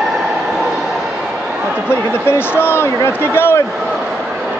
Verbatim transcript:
Have to, play. You have to finish strong. You're going to have to get going.